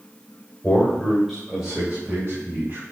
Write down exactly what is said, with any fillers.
or groups of six pigs each.